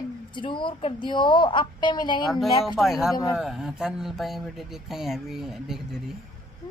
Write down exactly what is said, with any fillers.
जरूर कर दियो, आपे मिलेंगे नेक्स्ट वीडियो में। चैनल पे वीडियो देखें हैं भी देख दे रही।